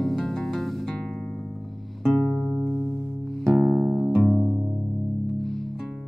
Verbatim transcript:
(no speech)